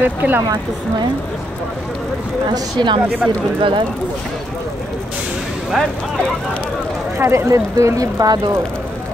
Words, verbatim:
كلها معتصمة. هالشي اللي عم بيصير بالبلد، حرق للدوليب بعده